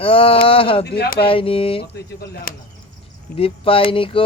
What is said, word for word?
Ah, di pa ini. Di pa ini ko.